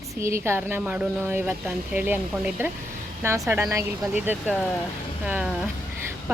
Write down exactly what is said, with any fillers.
ಸೀರೆ ಕಾರಣ ಮಾಡೋಣ ಇವತ್ತು ಅಂಥೇಳಿ ಅಂದ್ಕೊಂಡಿದ್ರೆ ನಾವು ಸಡನ್ನಾಗಿ ಇಲ್ಲಿ ಬಂದಿದ್ದಕ್ಕೆ